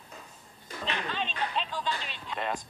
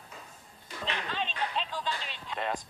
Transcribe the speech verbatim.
They're hiding the pickles under his... They asked